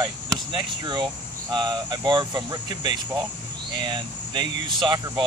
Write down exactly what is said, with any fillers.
Right, this next drill uh, I borrowed from Ripken Baseball, and they use soccer balls.